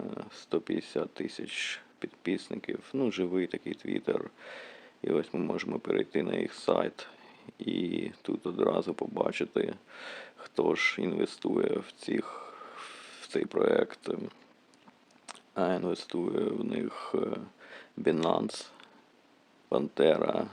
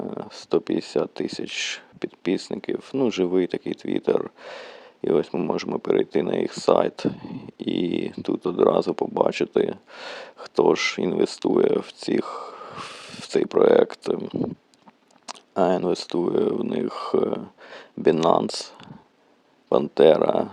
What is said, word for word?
сто п'ятдесят тисяч підписників. Ну, живий такий твіттер. І ось ми можемо перейти на їх сайт і тут одразу побачити, хто ж інвестує в, цих, в цей проєкт. А інвестує в них Binance, Pantera,